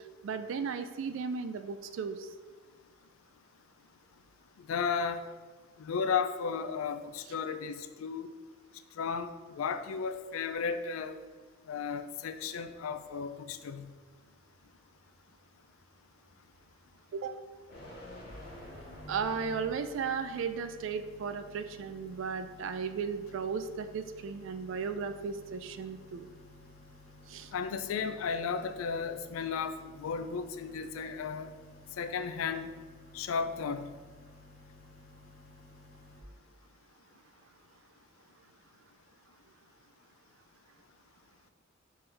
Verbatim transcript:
but then I see them in the bookstores. The lure of uh, uh, bookstore is too strong. What your favorite uh, uh, section of uh, bookstore? I always uh, head a state for a friction, but I will browse the history and biography section too. I'm the same. I love that uh, smell of old books in this uh, second-hand shop. Thought